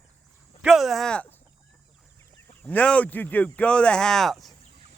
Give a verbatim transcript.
Go to the house. No, Juju, go to the house.